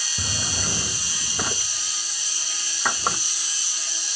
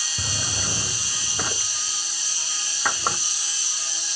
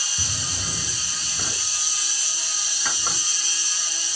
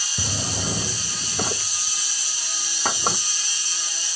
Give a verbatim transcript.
(no speech)